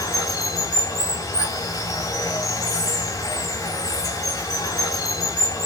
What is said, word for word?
(no speech)